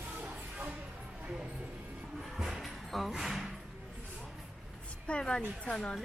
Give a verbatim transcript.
어? 십팔만 이천 원에